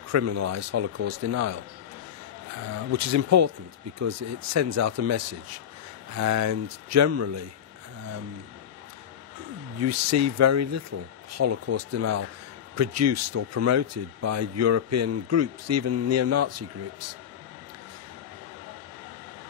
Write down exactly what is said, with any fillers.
criminalise Holocaust denial, uh, which is important because it sends out a message. And generally, um, you see very little Holocaust denial produced or promoted by European groups, even neo-Nazi groups.